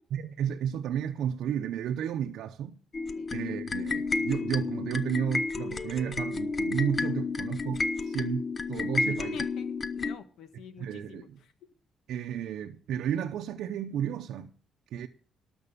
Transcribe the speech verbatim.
Eso, eso también es construible. Mira, yo te digo mi caso. Sí. Eh, yo, yo, como te digo, he tenido la oportunidad de viajar mucho, que conozco ciento doce países. No, pues sí, muchísimo. Eh, eh, pero hay una cosa que es bien curiosa, que